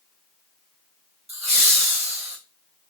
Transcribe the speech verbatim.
(no speech)